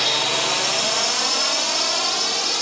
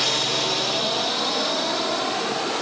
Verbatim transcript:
(no speech)